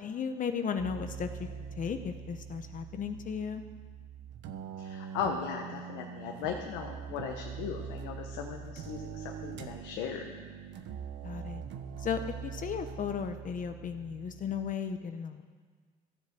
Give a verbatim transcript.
You maybe want to know what steps you can take if this starts happening to you. Oh, yeah, definitely. I'd like to know what I should do if I notice someone misusing something that I shared. Got it. So if you see your photo or video being used in a way you didn't